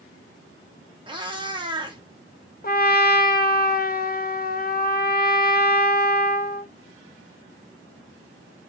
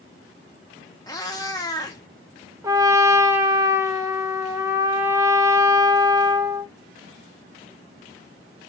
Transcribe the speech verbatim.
(no speech)